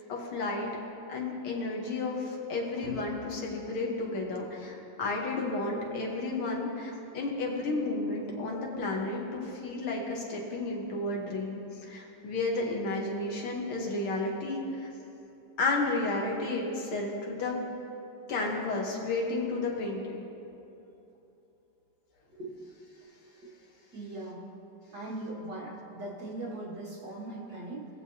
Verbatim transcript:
of light and energy of everyone to celebrate together. I did want everyone in every moment on the planet to feel like a stepping into a dream where the imagination is reality and reality itself to the canvas waiting to the painting. Yeah. And you, one, the thing about this On My Planet,